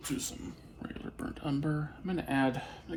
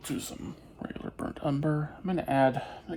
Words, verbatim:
do some regular burnt umber. I'm going to add, I'm